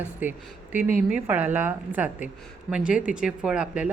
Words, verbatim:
असते ती नेहमी फळाला जाते, म्हणजे तिचे फळ आपल्याला